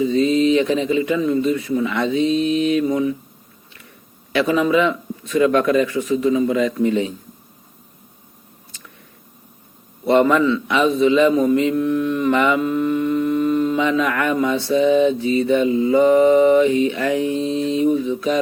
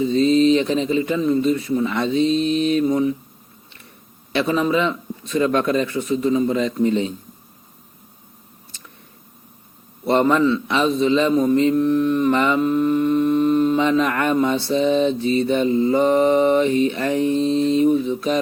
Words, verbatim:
জি, এখানে একটা লিটার নুন দুশ্মন আজিমুন। এখন আমরা সূরা বাকারার একশো চোদ্দ নম্বর আয়াত মিলাই। ওয়ামান আযলামু মিম্মান মানাআ মাসাজিদাল্লাহি আন ইউযকার